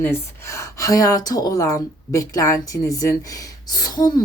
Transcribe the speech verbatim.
hayata olan beklentinizin son